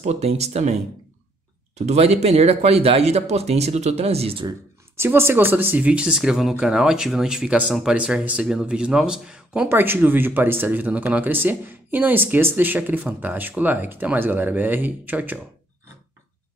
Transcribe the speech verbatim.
potentes também. Tudo vai depender da qualidade e da potência do teu transistor. Se você gostou desse vídeo, se inscreva no canal, ative a notificação para estar recebendo vídeos novos, compartilhe o vídeo para estar ajudando o canal a crescer e não esqueça de deixar aquele fantástico like. Até mais, galera B R. Tchau, tchau.